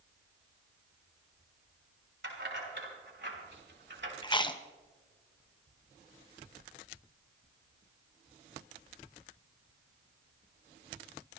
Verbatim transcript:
(no speech)